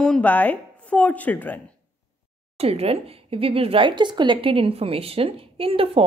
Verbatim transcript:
by four children. Children, if we will write this collected information in the form